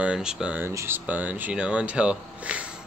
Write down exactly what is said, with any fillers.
sponge, sponge, sponge, you know, until